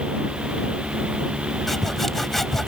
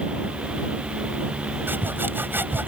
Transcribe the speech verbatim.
(no speech)